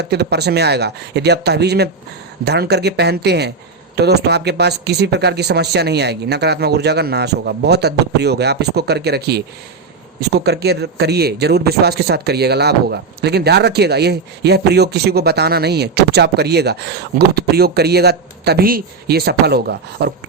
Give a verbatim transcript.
तो पर्स में आएगा। यदि आप तहवीज़ में धारण करके पहनते हैं तो दोस्तों आपके पास किसी प्रकार की समस्या नहीं आएगी, नकारात्मक ऊर्जा का नाश होगा। बहुत अद्भुत प्रयोग है, आप इसको करके रखिए, इसको करके करिए, जरूर विश्वास के साथ करिएगा, लाभ होगा। लेकिन ध्यान रखिएगा, यह यह प्रयोग किसी को बताना नहीं है, चुपचाप करिएगा, गुप्त प्रयोग करिएगा, तभी ये सफल होगा। और